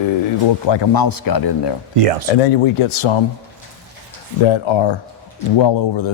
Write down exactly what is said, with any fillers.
it look like a mouse got in there. Yes. And then we get some that are well over the